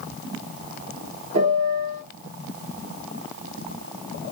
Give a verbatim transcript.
(no speech)